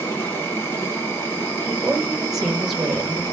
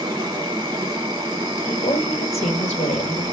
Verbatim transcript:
He already had seen his way into the